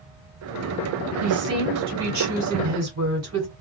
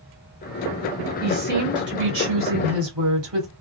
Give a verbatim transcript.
He seemed to be choosing his words with